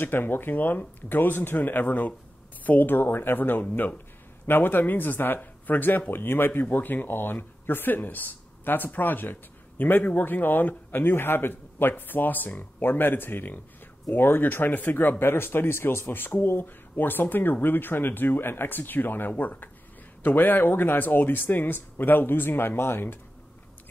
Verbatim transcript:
that I'm working on goes into an Evernote folder or an Evernote note. Now what that means is that, for example, you might be working on your fitness. That's a project. You might be working on a new habit like flossing or meditating, or you're trying to figure out better study skills for school, or something you're really trying to do and execute on at work. The way I organize all these things without losing my mind